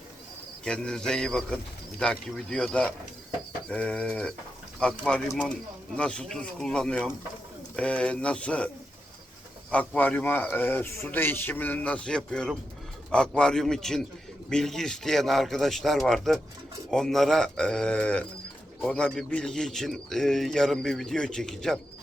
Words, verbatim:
Kendinize iyi bakın. Bir dahaki videoda e, akvaryumun nasıl tuz kullanıyorum, e, nasıl akvaryuma e, su değişimini nasıl yapıyorum, akvaryum için bilgi isteyen arkadaşlar vardı. Onlara e, ona bir bilgi için e, yarın bir video çekeceğim.